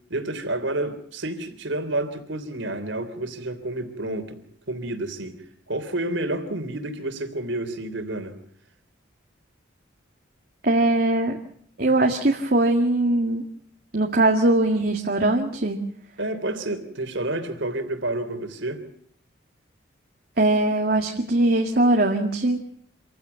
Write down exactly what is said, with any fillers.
Eu tô, te- agora, sem, ti- tirando o lado de cozinhar, né? Algo que você já come pronto, comida, assim. Qual foi a melhor comida que você comeu, assim, vegana? É, eu acho que foi, no caso, em restaurante. É, pode ser restaurante ou que alguém preparou para você. É, eu acho que de restaurante.